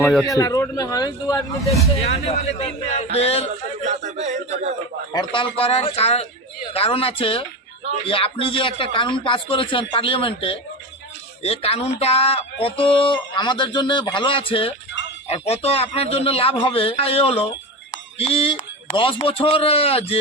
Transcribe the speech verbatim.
road में हमें दो आदमी देखते हैं आने वाले दिन में हड़ताल করার কারণ আছে যে আপনি যে একটা কানুন পাস করেছেন পার্লামেন্টে এই কানুনটা কত আমাদের জন্য ভালো আছে আর কত আপনার জন্য লাভ হবে এই হলো কি দশ বছর যে